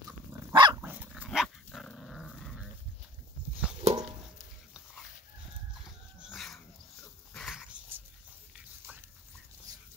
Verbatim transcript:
(no speech)